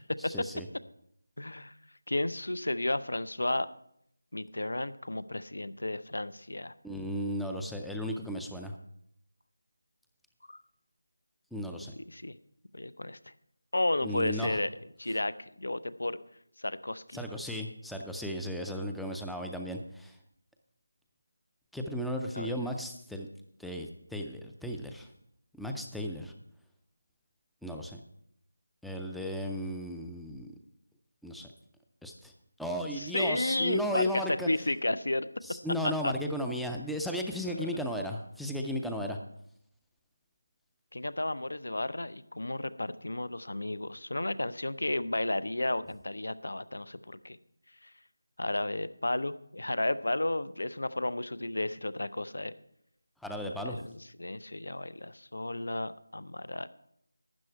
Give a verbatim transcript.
Sí, sí. ¿Quién sucedió a François Mitterrand como presidente de Francia? No lo sé, el único que me suena. No lo sé. Sí, sí, voy a ir con este. Oh, no puede No. ser Chirac. Yo voté por Sarkozy. Sarkozy, Sarkozy, sí, es el único que me sonaba a mí también. ¿Qué premio lo recibió Max Tel- Te- Taylor? Taylor. Max Taylor. No lo sé. El de... mm, No sé. Este. ¡Ay, Dios! Sí, No, iba a marcaste marcar... física, ¿cierto? No, no, marqué economía. De- Sabía que física y química no era. Física y química no era. ¿Quién cantaba Amores de Barra y cómo repartimos los amigos? Suena una canción que bailaría o cantaría Tabata, no sé por qué. Árabe de palo. Jarabe de palo es una forma muy sutil de decir otra cosa, ¿eh? Jarabe de palo. Quédate en silencio, ella baila sola, amará.